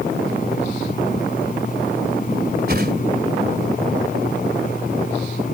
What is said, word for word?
(no speech)